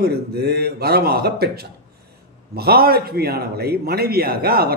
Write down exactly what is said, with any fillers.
இருந்து வரமாக பெற்றார். மகாலட்சுமியானவளை மனைவியாக அவர்